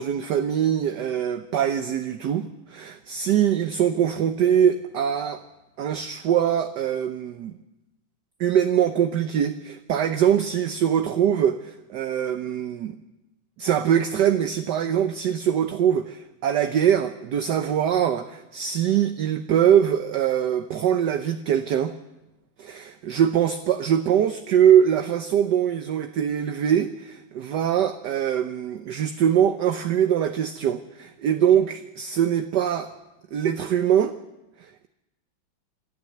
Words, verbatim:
une famille euh, pas aisée du tout, s'ils sont confrontés à un choix euh, humainement compliqué, par exemple s'ils se retrouvent, euh, c'est un peu extrême, mais si par exemple s'ils se retrouvent à la guerre, de savoir s'ils peuvent euh, prendre la vie de quelqu'un, je pense pas, je pense que la façon dont ils ont été élevés va euh, justement influer dans la question. Et donc, ce n'est pas l'être humain